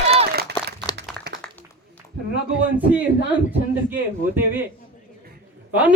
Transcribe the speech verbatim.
रघुवंशी रामचंद्र के होते हुए